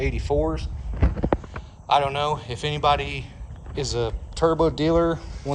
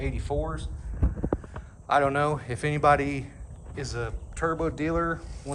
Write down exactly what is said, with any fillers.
eighty-fours. I don't know if anybody is a turbo dealer